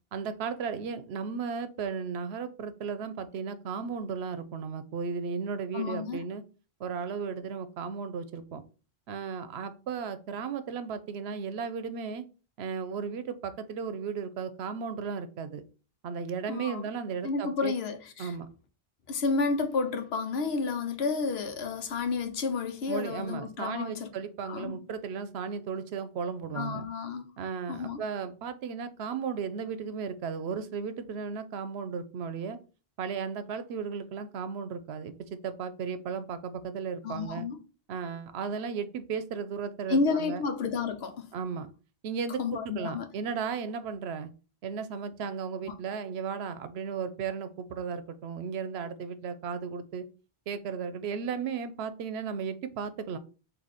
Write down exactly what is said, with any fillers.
அந்த காலத்தில ஏன் நம்ம இப்ப நகரப்புறத்தில தான் பார்த்தீங்கன்னா, காம்பவுண்டுலாம் இருக்கும் நமக்கு. இது என்னோட வீடு ஆமாங்க. அப்படின்னு ஒரு அளவு எடுத்து நம்ம காம்பவுண்ட் வச்சிருப்போம். அ அப்ப கிராமத்திலாம் பார்த்தீங்கன்னா, எல்லா வீடுமே அ ஒரு வீட்டு பக்கத்திலே ஒரு வீடு இருக்காது. காம்பவுண்ட்லாம் இருக்காது. அந்த ஆ. இடமே இருந்தாலும் அந்த இடத்த எனக்கு அப்படியே புரியுது. ஆமா. சிமெண்ட் போட்டிருப்பாங்க. இல்ல வந்துட்டு அ சாணி வச்சு மொழுகி அத மொழி வந்து ஆமா. சாணி முற்றாம வச்சு வச்சிருப்பாங்க. ஆ. தெளிப்பாங்கல்ல. முற்றத்திலலாம் சாணி தொளிச்சு தான் கோலம் ஆ, போடுவாங்க. ஆ. அ ஆமா. அப்ப பார்த்தீங்கன்னா, காம்பவுண்ட் எந்த வீட்டுக்குமே இருக்காது. ஒரு சில வீட்டுக்கு வேணா காம்பவுண்ட் இருக்குமே ஒழிய, பழைய அந்த காலத்து வீடுகளுக்கெல்லாம் காம்பவுண்ட் இருக்காது. இப்ப சித்தப்பா, பெரியப்பாலாம் பக்க பக்கத்துல இருப்பாங்க. ஆமாமா. அ அதெல்லாம் எட்டி பேசுற தூரத்தில எங்க இருப்பாங்க. வீட்ல அப்படிதான் இருக்கும். ஆமா. இங்கேருந்து காம்பவுண்ட் கூப்பிட்டுக்கலாம். இல்லாம. "என்னடா என்ன பண்ற? என்ன சமைச்சாங்க உங்க ஆ. வீட்ல? இங்க வாடா" அப்படின்னு ஒரு பேரன கூப்பிடுறதா இருக்கட்டும். இங்கேருந்து அடுத்த வீட்ல காது குடுத்து கேட்கறதா இருக்கட்டும். எல்லாமே பார்த்தீங்கன்னா, நம்ம எட்டி பார்த்துக்கலாம்.